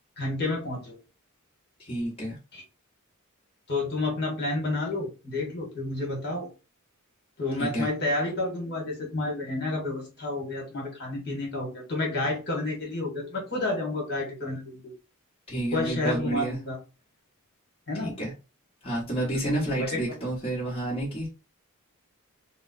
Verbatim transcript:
घंटे में पहुंच जाओ। ठीक है। तो तुम अपना प्लान बना लो, देख लो, फिर मुझे बताओ। तो मैं तुम्हारी तैयारी कर दूंगा, जैसे तुम्हारे रहने का व्यवस्था हो गया, तुम्हारे खाने पीने का हो गया, तुम्हें गाइड करने के लिए हो गया, तो मैं खुद आ जाऊंगा गाइड करने के लिए। ठीक है, शहर घुमा दूंगा, है ना। ठीक है। हाँ, तो मैं अभी से ना फ्लाइट्स देखता हूँ फिर वहाँ आने की।